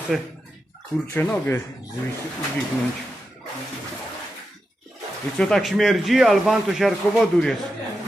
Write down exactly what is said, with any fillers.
Chcę, kurczę, nogę zwichnąć. I co tak śmierdzi? Alban to siarkowodór jest.